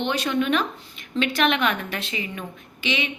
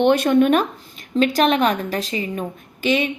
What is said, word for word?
ਹੋਸ਼ ਉਹਨੂੰ ਨਾ ਮਿਰਚਾਂ ਲਗਾ ਦਿੰਦਾ ਸ਼ੇਰ ਨੂੰ ਕਿ